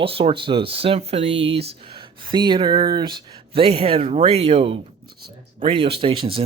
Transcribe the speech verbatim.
all sorts of symphonies, theaters. They had radio radio stations in